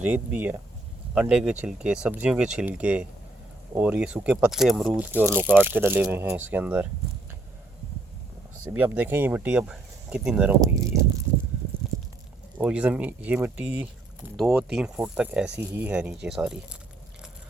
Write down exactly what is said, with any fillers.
रेत भी है, अंडे के छिलके, सब्जियों के छिलके और ये सूखे पत्ते अमरूद के और लोकाट के डले हुए हैं इसके अंदर से भी। आप देखें ये मिट्टी अब कितनी नरम हुई हुई है और ये ज़मीन ये मिट्टी दो तीन फुट तक ऐसी ही है नीचे सारी।